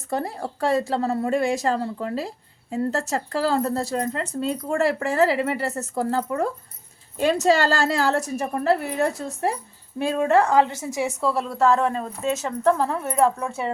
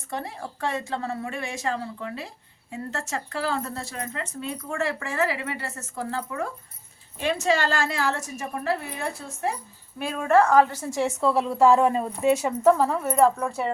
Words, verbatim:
వేసుకొని ఒక్క ఇట్లా మనం ముడి వేసామనుకోండి ఎంత చక్కగా ఉంటుందో చూడండి ఫ్రెండ్స్. మీకు కూడా ఎప్పుడైనా రెడీమేడ్ డ్రెస్సెస్ కొన్నప్పుడు ఏం చేయాలా అని ఆలోచించకుండా వీడియో చూస్తే మీరు కూడా ఆల్టరేషన్ చేసుకోగలుగుతారు అనే ఉద్దేశంతో మనం వీడియో అప్లోడ్ చేయడం